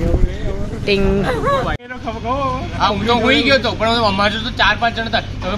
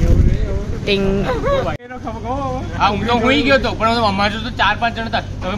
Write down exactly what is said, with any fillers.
ટિંગ આ હું તો હોઈ ગયો હતો પણ અમારે તો ચાર પાંચ જણ હતા.